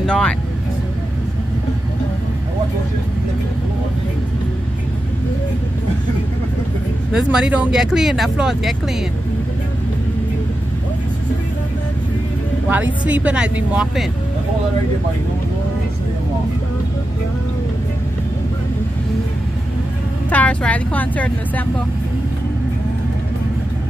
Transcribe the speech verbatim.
Not. This money don't get clean, that floors get clean. While he's sleeping, I'd be mopping. Tarrus Riley concert in December.